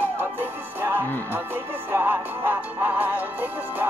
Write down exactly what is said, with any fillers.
I'll take a shot, I'll take a shot, I'll take a shot.